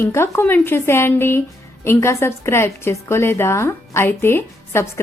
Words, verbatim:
ఇంకా కామెంట్ చేసేయండి. ఇంకా సబ్స్క్రైబ్ చేసుకోలేదా? అయితే సబ్స్క్రైబ్